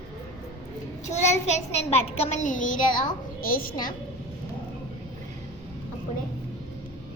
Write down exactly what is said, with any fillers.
చూడండి ఫ్రెండ్స్, నేను బతుకమ్మని లీడర్ వేసిన అప్పుడే